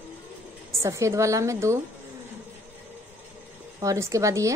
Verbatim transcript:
सफेद वाला में दो और उसके बाद ये